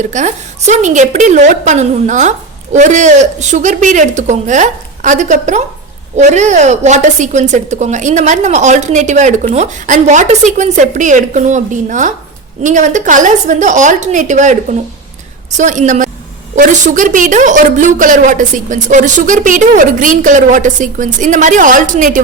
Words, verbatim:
இருக்கேன். ஸோ நீங்கள் எப்படி லோட் பண்ணணும்னா ஒரு சுகர் பீட் எடுத்துக்கோங்க, அதுக்கப்புறம் ஒரு வாட்டர் சீக்வன்ஸ் எடுத்துக்கோங்க. இந்த மாதிரி நம்ம ஆல்டர்னேட்டிவாக எடுக்கணும். அண்ட் வாட்டர் சீக்வன்ஸ் எப்படி எடுக்கணும் அப்படின்னா நீங்கள் வந்து கலர்ஸ் வந்து ஆல்டர்னேட்டிவாக எடுக்கணும். ஸோ இந்த மாதிரி ஒரு சுகர் பீடு ஒரு ப்ளூ கலர் வாட்டர் சீக்வன்ஸ், ஒரு சுகர் பீடு ஒரு க்ரீன் கலர் வாட்டர் சீக்வன்ஸ், இந்த மாதிரி ஆல்டர்னேட்டிவ்